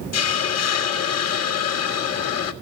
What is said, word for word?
(no speech)